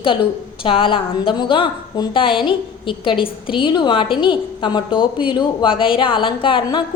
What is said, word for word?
పిక్కలు చాలా అందముగా ఉంటాయని ఇక్కడి స్త్రీలు వాటిని తమ టోపీలు వగైరా అలంకరణకు